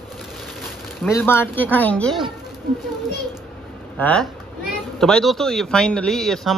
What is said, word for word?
मिल बांट के खाएंगे। हाँ तो भाई दोस्तों ये फाइनली ये